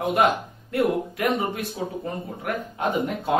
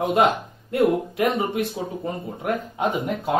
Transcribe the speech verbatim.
ಹೌದಾ? ನೀವು ten rupees ಕೊಟ್ಟು ಕೊಂಡ್ಕೊಟ್ರೆ ಅದನ್ನೇ